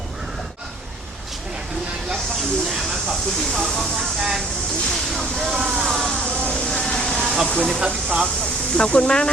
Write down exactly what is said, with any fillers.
ขอบคุณที่ขอพร้อมกันขอบคุณนะครับพี่ท็อปขอบคุณมากนะ